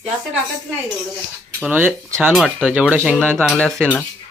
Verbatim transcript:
जास्त टाकत नाही एवढं. पण म्हणजे छान वाटतं, जेवढे शेंगदाणे चांगले असतील ना